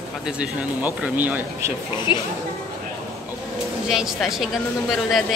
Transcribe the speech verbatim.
Tá desejando mal pra mim, olha, chefão. Gente, tá chegando o número da D